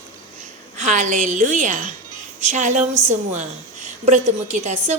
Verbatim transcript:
Haleluya. Shalom semua. Bertemu kita semua